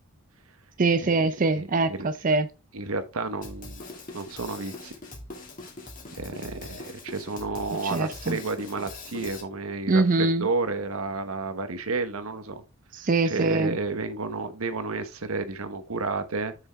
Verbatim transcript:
Sì, sì, sì, In, ecco, sì. in realtà non, non sono vizi, eh, cioè sono alla Certo. stregua di malattie come il Mhm. raffreddore, la, la varicella, non lo so, Sì, sì. cioè vengono, devono essere, diciamo, curate